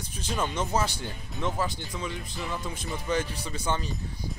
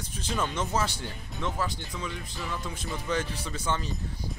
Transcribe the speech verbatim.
z przyczyną, no właśnie, no właśnie, co może być przyczyną, na to musimy odpowiedzieć już sobie sami.